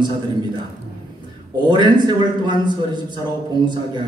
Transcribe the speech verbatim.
감사드립니다. 오랜 세월 동안 서울집사로 봉사하게